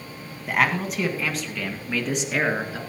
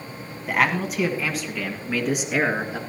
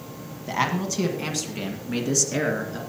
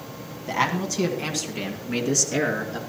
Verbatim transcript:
The Admiralty of Amsterdam made this error